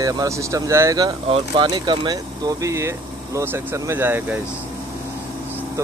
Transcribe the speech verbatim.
हमारा सिस्टम जाएगा और पानी कम है तो भी ये लो सेक्शन में जाएगा इस